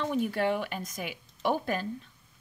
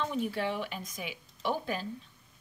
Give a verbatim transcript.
When you go and say open